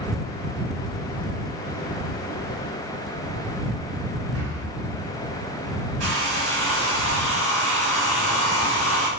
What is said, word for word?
(no speech)